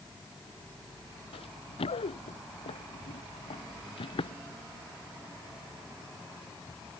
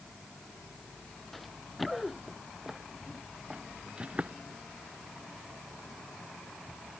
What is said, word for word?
(no speech)